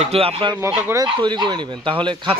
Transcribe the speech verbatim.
একটু আপনার মতো করে তৈরি করে নেবেন, তাহলে